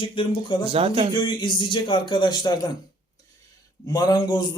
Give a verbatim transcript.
Bu kadar. Zaten bu videoyu izleyecek arkadaşlardan marangozlu